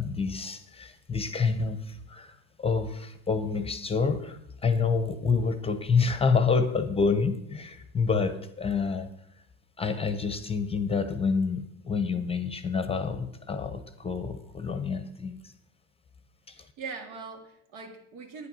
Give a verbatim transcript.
this this kind of of of mixture. I know we were talking about Bad Bunny, but uh, I I just thinking that when when you mention about about co- colonial things. Yeah, well, like we can